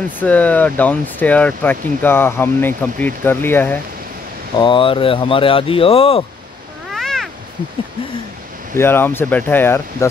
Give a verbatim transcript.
Down stair trekking का हमने complete कर लिया है और हमारे आदि ओ ये आराम से बैठा है यार। दस